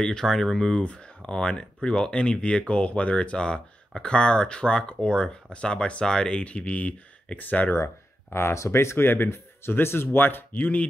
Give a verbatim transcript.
that you're trying to remove on pretty well any vehicle, whether it's a, a car, a truck, or a side-by-side, A T V, et cetera. Uh, so basically I've been, so this is what you need